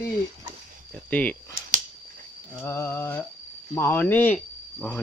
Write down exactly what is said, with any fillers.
Jati. Uh, Mahoni. Mahoni.